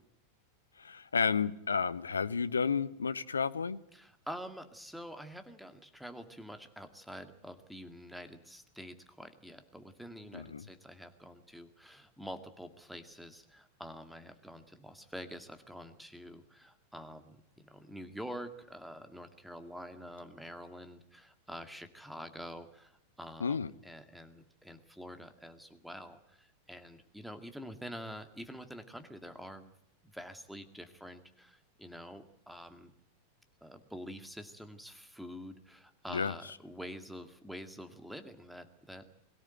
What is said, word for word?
And, um, have you done much traveling? Um, so I haven't gotten to travel too much outside of the United States quite yet, but within the United Mhm. States, I have gone to multiple places. Um, I have gone to Las Vegas. I've gone to, um, you know, New York, uh, North Carolina, Maryland, uh, Chicago, um, Mm. and, and and Florida as well. And you know, even within a even within a country, there are vastly different, you know, um, uh, belief systems, food, uh, Yes. ways of ways of living that that